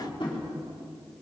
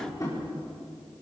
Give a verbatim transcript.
(no speech)